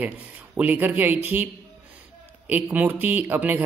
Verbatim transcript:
वो लेकर के आई थी एक मूर्ति अपने घर